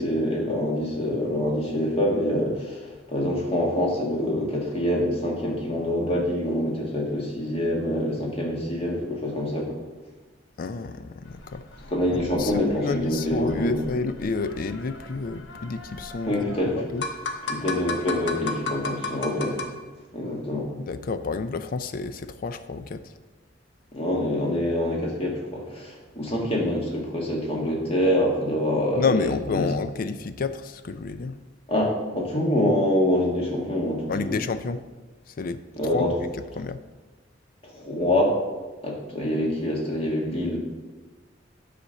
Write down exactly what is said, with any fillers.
C'est l'indice, euh, l'indice U E F A, mais euh, par exemple, je crois en France, c'est le quatrième et le cinquième qui vont en Europa League, donc peut-être ça va être le sixième, euh, le cinquième et le sixième, quelque chose comme ça, quoi. Ah, d'accord. Comme la Ligue des Champions, il y a Celui-là, une l'indice saison. U E F A est, est, euh, est élevé, plus, euh, plus d'équipes sont Oui, qualifiées peut-être. pour eux. Peut-être de clubs euh, qualifiés pour la compétition européenne. Exactement. D'accord, par exemple, la France, c'est c'est trois, je crois, ou quatre. Non, on est, on est, on est quatrième, je crois. Ou cinquième, même, parce que pourrait être l'Angleterre, après d'avoir. Non, mais on peut euh, en, en qualifier quatre, c'est ce que je voulais dire. Ah, en tout ou en, ou en Ligue des Champions, en tout? En Ligue des Champions, c'est les trois ou les quatre premières. trois. Attends, il y avait qui là? Il y avait Lille.